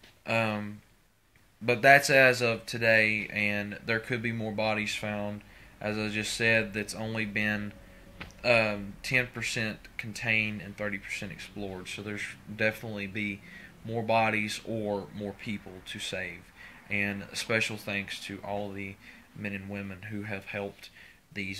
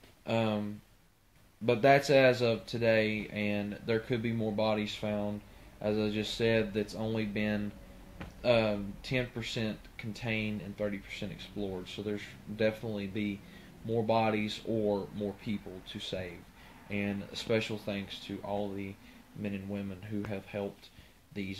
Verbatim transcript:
Um, but that's as of today, and there could be more bodies found. As I just said, that's only been um, ten percent contained and thirty percent explored. So there's definitely be more bodies or more people to save. And special thanks to all the men and women who have helped these